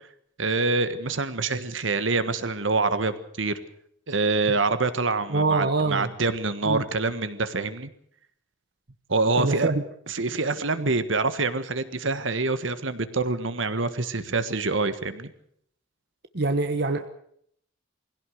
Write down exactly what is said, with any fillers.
آآ مثلًا المشاهد الخيالية مثلًا اللي هو عربية بتطير، آآ عربية طالعة م آه، معد آه. معدية من النار، إمم. كلام من ده فاهمني؟ هو هو أنا في أ فاهم. في في أفلام إمم. بي بيعرفوا يعملوا الحاجات دي فيها حقيقية، وفي أفلام بيضطروا إن هم يعملوها في س فيها CGI فاهمني؟ يعني يعني